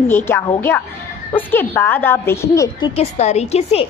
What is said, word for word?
ये क्या हो गया। उसके बाद आप देखेंगे कि किस तरीके से